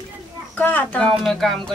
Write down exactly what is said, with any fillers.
गाँव में काम